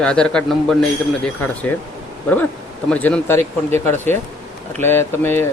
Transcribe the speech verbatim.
આધાર card number ને એ તમને દેખાડશે, બરાબર. તમારી જન્મ તારીખ પણ દેખાડશે, એટલે તમે